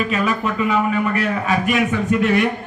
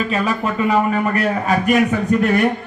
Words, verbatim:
ಎಲ್ಲ ಕೊಟ್ಟು ನಾವು ನಮಗೆ ಅರ್ಜಿಯನ್ನು ಸಲ್ಲಿಸಿದ್ದೀವಿ.